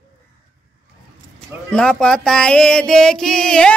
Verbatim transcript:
न पताए देखी